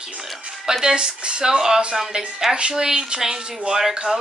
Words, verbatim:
Cute little. But they're so awesome. They actually changed the watercolor.